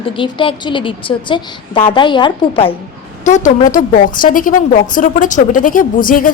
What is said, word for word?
তো গিফটটা অ্যাকচুয়ালি দিচ্ছে হচ্ছে দাদাই আর পুপাই। তো তোমরা তো বক্সটা দেখে এবং বক্সের ওপরে ছবিটা দেখে বুঝিয়ে গেছো